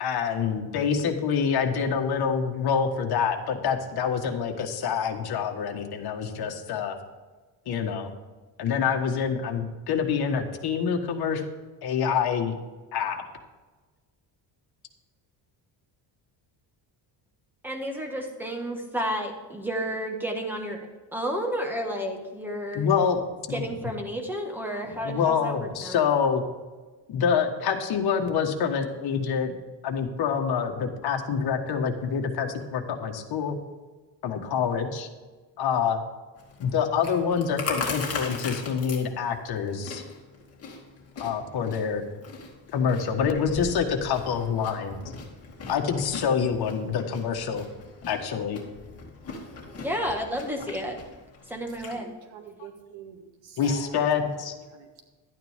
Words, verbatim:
And basically I did a little role for that, but that's that wasn't like a SAG job or anything. That was just, uh, you know. And then I was in, I'm gonna be in a Temu commercial A I app. And these are just things that you're getting on your own, or like you're well, getting from an agent, or how, well, how does that work now? So the Pepsi one was from an agent. I mean, from uh, the casting director, like we did the Pepsi work at my school, from my college. Uh, the other ones are from influencers who need actors uh, for their commercial, but it was just like a couple of lines. I can show you one, the commercial, actually. Yeah, I'd love to see it. Send it my way. We spent